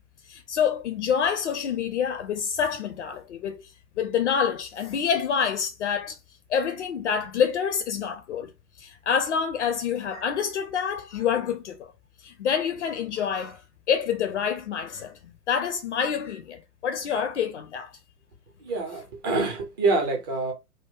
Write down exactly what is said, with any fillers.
So enjoy social media with such mentality, with with the knowledge, and be advised that everything that glitters is not gold. As long as you have understood that, you are good to go. Then you can enjoy it with the right mindset. That is my opinion. What is your take on that? Yeah, yeah, like uh,